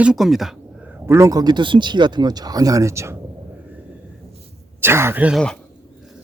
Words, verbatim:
해줄 겁니다. 물론 거기도 순치기 같은 건 전혀 안 했죠. 자, 그래서